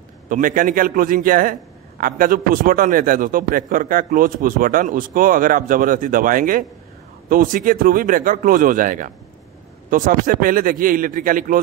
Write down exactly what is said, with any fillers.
तो mechanical closing क्या है, आपका जो पुश बटन रहता है दोस्तों, ब्रेकर का क्लोज पुश बटन, उसको अगर आप जबरदस्ती दबाएंगे तो उसी के थ्रू भी ब्रेकर क्लोज हो जाएगा। तो सबसे पहले देखिए इलेक्ट्रिकली क्लोज